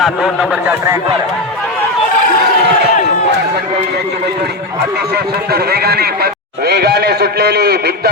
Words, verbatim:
दोन नंबरच्या ट्रॅकवर अतिशय सुंदर वेगाने वेगाने सुटलेली भित्त